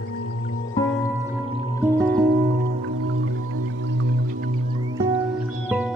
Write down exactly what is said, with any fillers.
(no speech)